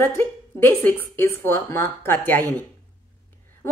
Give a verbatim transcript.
Day six is for Ma Katyayani.